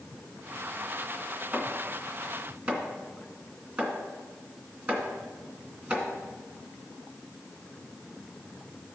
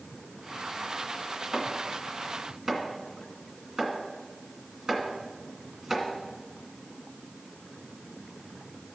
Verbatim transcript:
(no speech)